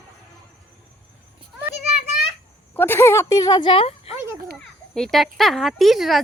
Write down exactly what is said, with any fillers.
কোথায় হাতির রাজা? এটা একটা হাতির রাজা।